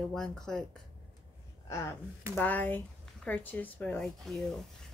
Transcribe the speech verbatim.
one click um, buy purchase where like you